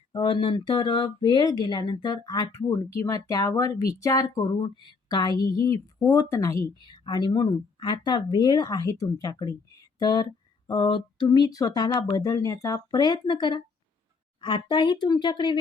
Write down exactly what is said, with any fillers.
नंतर वेळ गेल्यानंतर आठवून किंवा त्यावर विचार करून काहीही होत नाही. आणि म्हणून आता वेळ आहे तुमच्याकडे, तर तुम्ही स्वतःला बदलण्याचा प्रयत्न करा. आताही तुमच्याकडे